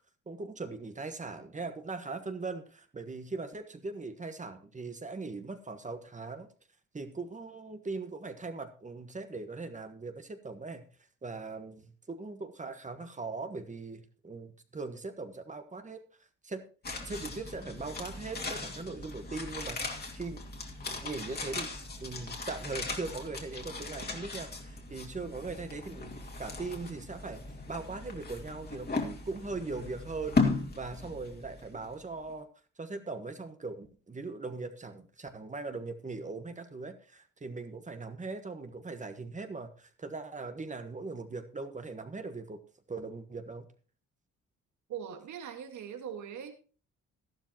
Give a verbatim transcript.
cũng cũng chuẩn bị nghỉ thai sản, thế là cũng đang khá là phân vân. Bởi vì khi mà sếp trực tiếp nghỉ thai sản thì sẽ nghỉ mất khoảng sáu tháng, thì cũng team cũng phải thay mặt ừ, sếp để có thể làm việc với sếp tổng ấy. Và cũng cũng khá khá là khó, bởi vì ừ, thường thì sếp tổng sẽ bao quát hết, sếp sếp trực tiếp sẽ phải bao quát hết tất cả các nội dung của team, nhưng mà khi nghỉ như thế thì ừ, tạm thời chưa có người thay thế, còn tiếng là không biết nha, thì chưa có người thay thế thì cả team thì sẽ phải bao quát hết việc của nhau, thì nó cũng, cũng hơi nhiều việc hơn. Và xong rồi lại phải báo cho cho sếp tổng ấy, xong kiểu ví dụ đồng nghiệp chẳng chẳng may là đồng nghiệp nghỉ ốm hay các thứ ấy, thì mình cũng phải nắm hết, xong mình cũng phải giải trình hết, mà thật ra là đi làm mỗi người một việc, đâu có thể nắm hết được việc của của đồng nghiệp đâu. Ủa biết là như thế rồi ấy.